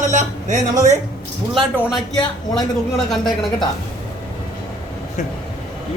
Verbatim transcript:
നമ്മളത് ഫുള്ളായിട്ട് ഉണക്കിയ മുളകിന്റെ തൂക്കം കൂടെ കണ്ടേക്കണം കേട്ടാ.